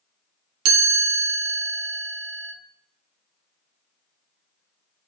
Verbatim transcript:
(no speech)